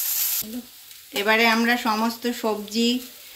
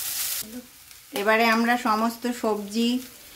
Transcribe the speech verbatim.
এবারে আমরা সমস্ত সবজি